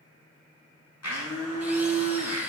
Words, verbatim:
(no speech)